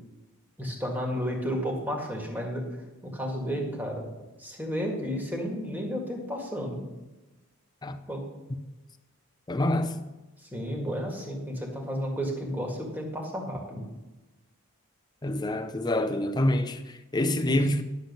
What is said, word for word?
e se tornar uma leitura um pouco maçante. Mas no caso dele, cara, você lê e você nem vê o tempo passando. Ah, Pô, é uma massa. sim, bom, é assim. Quando você tá fazendo uma coisa que gosta, o tempo passa rápido. Exato, exato, exatamente. Esse livro, tipo,